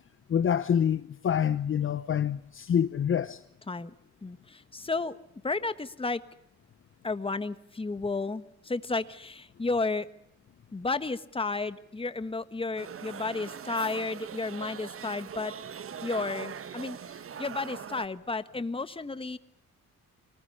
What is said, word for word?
would actually find you know find sleep and rest. Time. Mm. So burnout is like a running fuel. So it's like your body is tired, your emo- your your body is tired, your mind is tired, but your I mean your body is tired, but emotionally